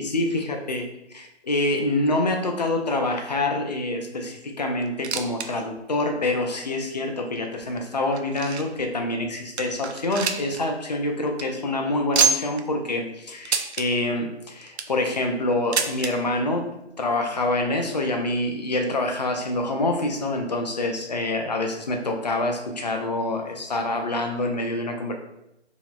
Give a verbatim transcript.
Sí, fíjate, eh, no me ha tocado trabajar eh, específicamente como traductor, pero sí es cierto, fíjate, se me estaba olvidando que también existe esa opción. Esa opción yo creo que es una muy buena opción porque, eh, por ejemplo, mi hermano trabajaba en eso y a mí y él trabajaba haciendo home office, ¿no? Entonces, eh, a veces me tocaba escucharlo estar hablando en medio de una conversación